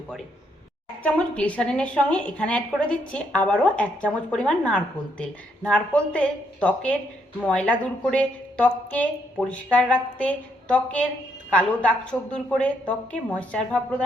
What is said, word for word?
করে। এক চামচ গ্লিসারিনের সঙ্গে এখানে অ্যাড করে দিচ্ছি আবারও এক চামচ পরিমাণ নারকোল তেল। নারকোল তেল ত্বকের ময়লা দূর করে, ত্বককে পরিষ্কার রাখতে, ত্বকের কালো দাগ ছোপ দূর করে, ত্বককে ময়েশ্চার ভাব প্রদান